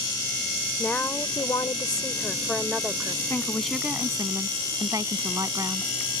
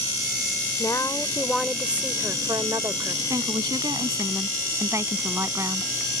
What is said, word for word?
Now he wanted to see her for another purpose. Sprinkle with sugar and cinnamon and bake until light brown.